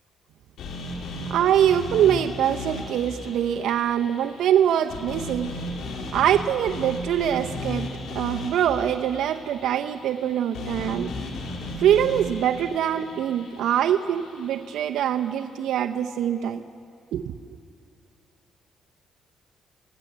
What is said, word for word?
I opened my pencil case today and one pen was missing. I think it literally escaped. Uh, bro, it left a tiny paper note and freedom is better than ink. I feel betrayed and guilty at the same time.